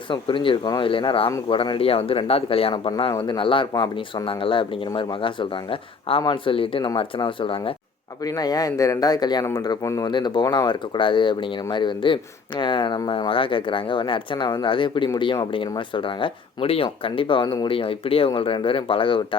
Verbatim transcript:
புரிஞ்சிருக்கணும், இல்லைன்னா ராமுக்கு உடனடியாக வந்து ரெண்டாவது கல்யாணம் பண்ணால் வந்து நல்லா இருப்பான் அப்படின்னு சொன்னாங்கல்ல அப்படிங்கிற மாதிரி மகா சொல்கிறாங்க. ஆமான்னு சொல்லிவிட்டு நம்ம அர்ச்சனாவை சொல்கிறாங்க. அப்படின்னா ஏன் இந்த ரெண்டாவது கல்யாணம் பண்ணுற பொண்ணு வந்து இந்த புவனாவாக இருக்கக்கூடாது அப்படிங்கிற மாதிரி வந்து நம்ம மகா கேட்குறாங்க. உடனே அர்ச்சனா வந்து அது எப்படி முடியும் அப்படிங்கிற மாதிரி சொல்கிறாங்க. முடியும், கண்டிப்பாக வந்து முடியும், இப்படியே அவங்க ரெண்டு பேரும் பழக விட்டா